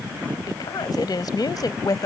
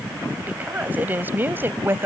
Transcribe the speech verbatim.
because it is music with